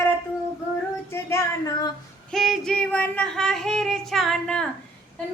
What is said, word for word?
तू गुरुचे ध्यान, हे जीवन आहे रे छान.